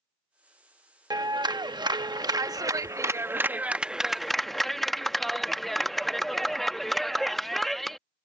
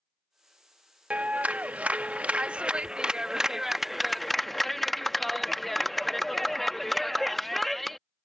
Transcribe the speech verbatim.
(no speech)